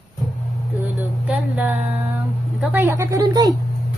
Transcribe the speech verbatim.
Tulog ka lang. Ikaw kay, akit ka dun kay.